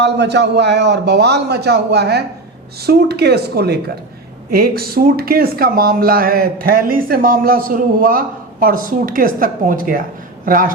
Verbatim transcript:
बवाल मचा हुआ है और बवाल मचा हुआ है सूटकेस को लेकर। एक सूटकेस का मामला है, थैली से मामला शुरू हुआ और सूटकेस तक पहुंच गया। राष्ट्र